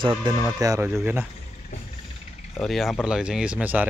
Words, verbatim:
सात दिन में तैयार हो जाओगे ना, और यहाँ पर लग जाएंगे इसमें सारे